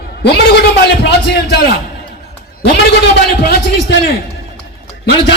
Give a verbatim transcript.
ఉమ్మడి కుటుంబాన్ని ప్రోత్సహించాలా. ఉమ్మడి కుటుంబాన్ని ప్రోత్సహిస్తేనే మన